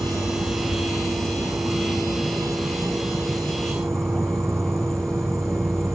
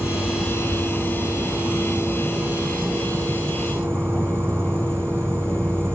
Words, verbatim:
(no speech)